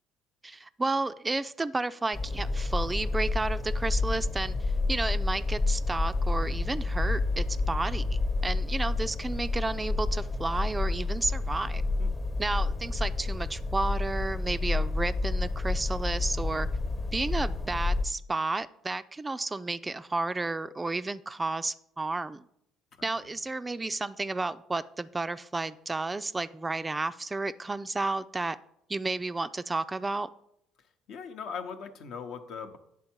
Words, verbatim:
Well, if the butterfly can't fully break out of the chrysalis, then, you know, it might get stuck or even hurt its body. And, you know, this can make it unable to fly or even survive. Mm. Now, things like too much water, maybe a rip in the chrysalis, or being a bad spot, that can also make it harder or even cause harm. Now, is there maybe something about what the butterfly does, like right after it comes out, that you maybe want to talk about? Yeah, you know, I would like to know what the